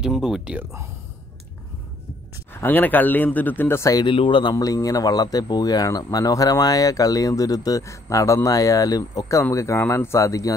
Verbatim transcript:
ഇരുമ്പ് കുറ്റികൾ. അങ്ങനെ കള്ളിയന്തുരുത്തിൻ്റെ സൈഡിലൂടെ നമ്മളിങ്ങനെ വള്ളത്തെ പോവുകയാണ്. മനോഹരമായ കള്ളിയന്തുരുത്ത് നടന്നായാലും ഒക്കെ നമുക്ക് കാണാൻ സാധിക്കും.